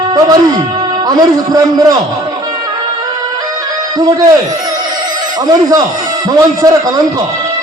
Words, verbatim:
તમારી અમારી સાથે પ્રેમ કરો તું ଗୋଟେ અમારી સા ભગવાન સર કલંક